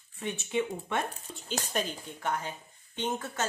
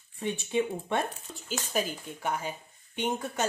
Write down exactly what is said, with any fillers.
fridge के ऊपर कुछ इस तरीके का है, पिंक कलर